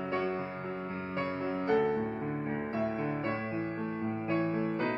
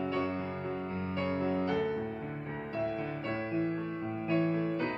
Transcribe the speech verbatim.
(no speech)